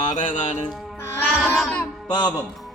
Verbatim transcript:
പാപം ഏതാണ്? പാപം.